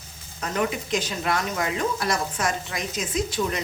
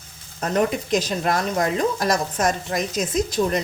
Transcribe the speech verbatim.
Notification రాని వాళ్ళు అలా ఒకసారి ట్రై చేసి చూడండి.